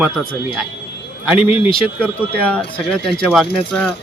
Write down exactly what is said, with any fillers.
मताचा मी आहे आणि मी निषेध करतो त्या सगळ्या त्यांच्या वागण्याचा